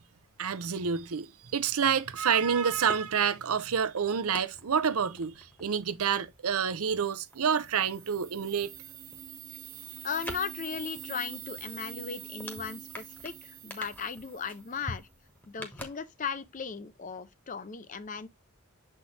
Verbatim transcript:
Absolutely. It's like finding a soundtrack of your own life. What about you? Any guitar uh, heroes you're trying to emulate? Uh, not really trying to evaluate anyone specific, but I do admire the fingerstyle playing of Tommy Eman.